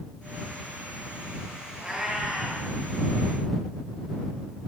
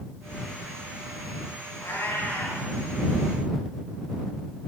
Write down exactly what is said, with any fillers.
(no speech)